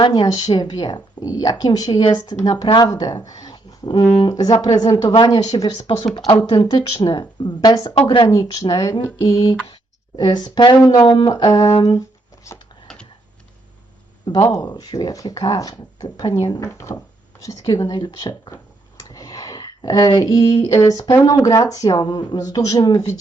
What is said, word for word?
siebie, jakim się jest naprawdę, zaprezentowania siebie w sposób autentyczny, bez ograniczeń i z pełną... Um, Boziu, jakie karty, Panienko, wszystkiego najlepszego. I z pełną gracją, z dużym